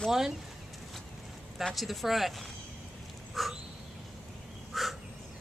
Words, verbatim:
One, back to the front.